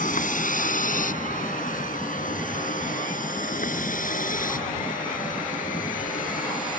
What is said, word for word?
(no speech)